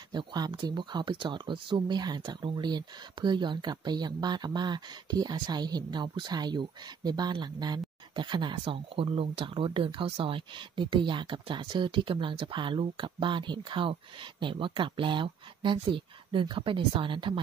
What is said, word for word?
แต่ความจริงพวกเขาไปจอดรถซุ่มไม่ห่างจากโรงเรียนเพื่อย้อนกลับไปยังบ้านอาม่าที่อาชัยเห็นเงาผู้ชายอยู่ในบ้านหลังนั้นแต่ขณะสองคนลงจากรถเดินเข้าซอยนิตยากับจ่าเชิดที่กำลังจะพาลูกกลับบ้านเห็นเข้าไหนว่ากลับแล้วนั่นสิเดินเข้าไปในซอยนั้นทำไม